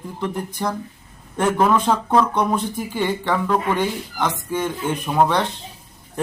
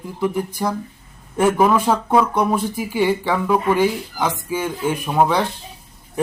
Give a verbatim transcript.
নেতৃত্ব দিচ্ছেন। এই গণস্বাক্ষর কর্মসূচিকে কেন্দ্র করেই আজকের এই সমাবেশ।